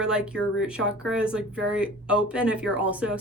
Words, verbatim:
Like your root chakra is like very open if you're also